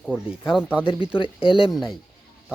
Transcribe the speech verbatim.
করবি, কারণ তাদের ভিতরে এলেম নাই।